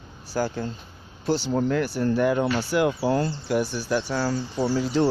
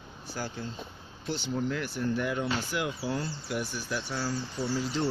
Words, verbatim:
so I can put some more minutes in that on my cell phone, because it's that time for me to do it.